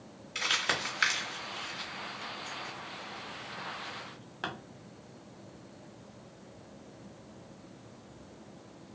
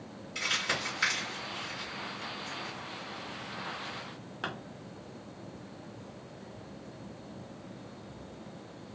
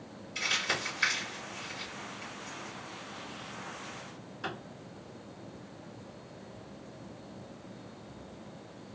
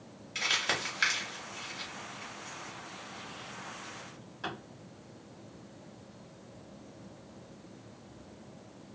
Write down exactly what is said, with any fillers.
(no speech)